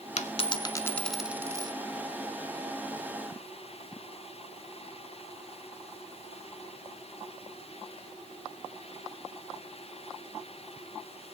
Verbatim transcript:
(no speech)